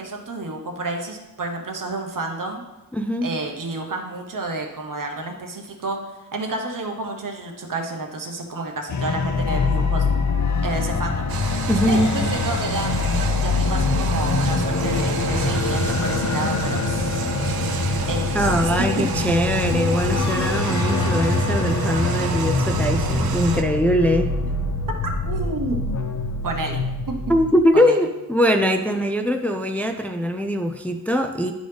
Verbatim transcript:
son tus dibujos? Por ahí, si por ejemplo sos de un fandom uh-huh. eh, y dibujas mucho de, como de algo en específico. En mi caso yo dibujo mucho de Jujutsu Kaisen, entonces es como que casi toda la gente que ve dibujos es de ese fandom. Uh-huh. Entonces creo que ya, ya tengo así como una suerte de, de seguimiento por ese lado. Pero, ay, qué chévere. Igual será un influencer del fandom de Jujutsu Kaisen. Increíble. Ponele. Ponele. Bueno, ahí también yo creo que voy a terminar mi dibujito y